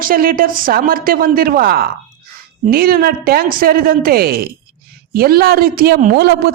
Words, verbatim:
lakh litre ಸಾಮರ್ಥ್ಯ ಹೊಂದಿರುವ ನೀರಿನ ಟ್ಯಾಂಕ್ ಸೇರಿದಂತೆ ಎಲ್ಲ ರೀತಿಯ ಮೂಲಭೂತ